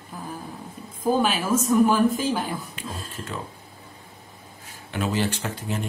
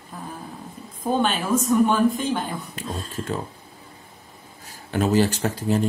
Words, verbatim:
uh, I think four males and one female. Okie doke. And are we expecting any